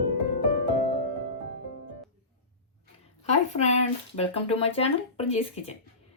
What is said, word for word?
Hi friends, welcome to my channel Prajees kitchen.